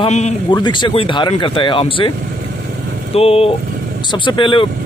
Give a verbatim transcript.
हम गुरु दीक्षा कोई धारण करता है हमसे, तो सबसे पहले